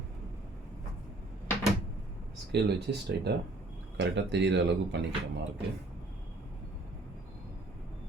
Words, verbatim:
Scale வச்சு ஸ்ட்ரைட்டாக கரெக்டாக தெரிகிற அளவுக்கு பண்ணிக்கிறேன் மார்க்கு.